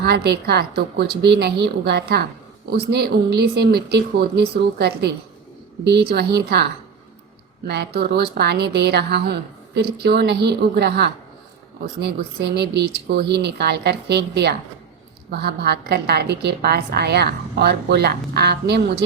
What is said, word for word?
वहाँ देखा तो कुछ भी नहीं उगा था। उसने उंगली से मिट्टी खोदनी शुरू कर दी। बीज वहीं था। मैं तो रोज़ पानी दे रहा हूँ, फिर क्यों नहीं उग रहा? उसने गुस्से में बीज को ही निकालकर फेंक दिया। वह भागकर दादी के पास आया और बोला, आपने मुझे